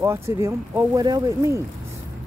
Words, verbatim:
or to them or whatever it means.